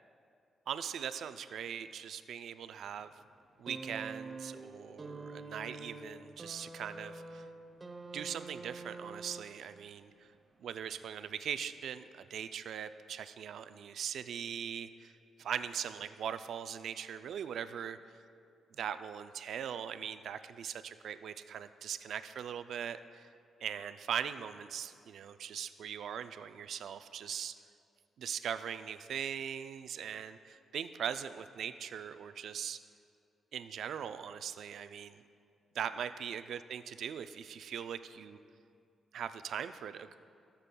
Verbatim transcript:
Honestly, that sounds great. Just being able to have weekends or a night even just to kind of do something different, honestly. I mean, whether it's going on a vacation, a day trip, checking out a new city, finding some like waterfalls in nature, really whatever that will entail. I mean, that can be such a great way to kind of disconnect for a little bit and finding moments, you know, just where you are enjoying yourself, just discovering new things and being present with nature or just in general, honestly. I mean, that might be a good thing to do if, if you feel like you have the time for it.